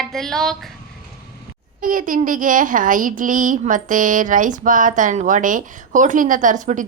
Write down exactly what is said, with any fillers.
the lock. ತಿಂಡಿಗೆ ಇಡ್ಲಿ ಮತ್ತು rice Baat and vada ಹೋಟ್ಲಿಂದ ತರಿಸ್ಬಿಟ್ಟಿದ್ದೆ.